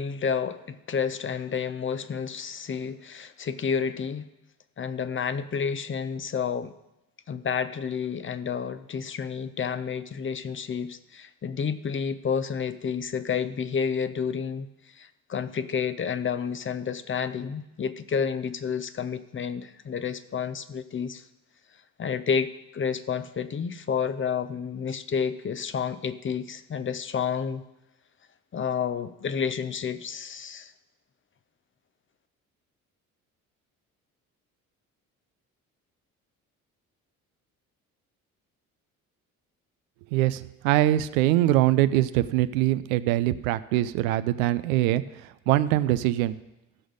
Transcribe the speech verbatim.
uh, trust and emotional se- security and uh, manipulations of battery and uh, destiny damage relationships deeply personal ethics uh, guide behavior during conflict and uh, misunderstanding ethical individuals commitment and responsibilities and take responsibility for um, mistake strong ethics and a strong uh, relationships. Yes, I staying grounded is definitely a daily practice rather than a one time decision.